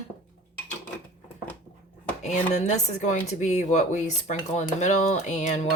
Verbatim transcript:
And then this is going to be what we sprinkle in the middle and what